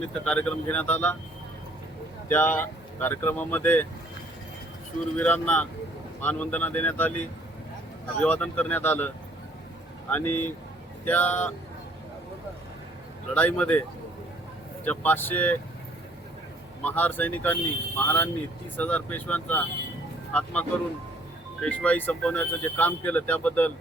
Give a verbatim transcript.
कार्यक्रम घेण्यात आला। त्या कार्यक्रमामध्ये शूरवीरांना मानवंदना देण्यात आली, अभिवादन करण्यात आलं आणि त्या लढाईमध्ये ज्या पाचशे महार सैनिकांनी महारांनी तीस हजार पेशव्यांचा आत्मा करून पेशवाई संपवण्याचं जे काम केलं त्याबद्दल